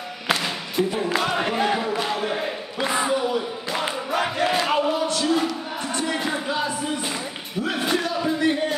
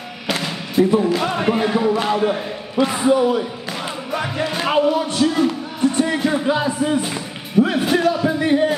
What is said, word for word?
It goes, gonna go louder, but slowly. I want you to take your glasses, lift it up in the air.